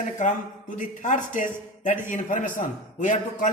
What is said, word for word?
come to the third stage, that is information. We have to call